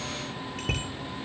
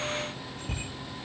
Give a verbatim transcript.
(no speech)